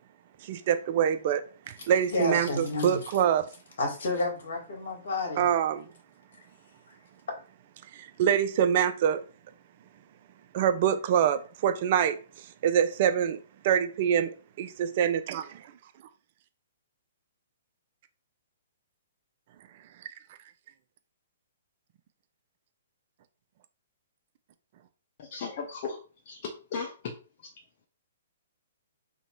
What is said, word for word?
she stepped away, but Ladies yes, and Mantles Book Club. I still have record in my body. Um, Lady Samantha, her book club for tonight is at seven thirty p.m. Eastern Standard Time.